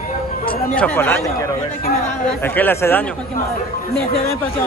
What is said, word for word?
Chocolate quiero ver. Es que le hace daño. Me hace daño.